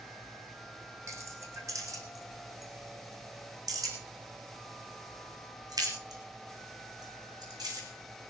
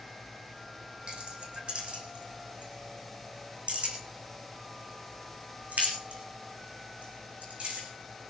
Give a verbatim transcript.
(no speech)